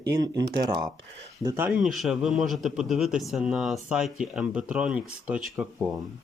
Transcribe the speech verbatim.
in interrupt. Детальніше ви можете подивитися на сайті ембетрonics точка ком.